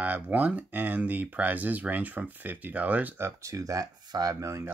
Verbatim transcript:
I've won, and the prizes range from fifty dollars up to that five million dollars.